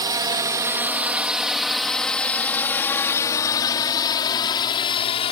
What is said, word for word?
(no speech)